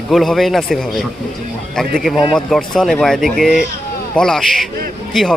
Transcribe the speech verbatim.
গোল হবে নাসিব হবে, একদিকে মোহাম্মদ গডসন এবং একদিকে পলাশ, কি হবে?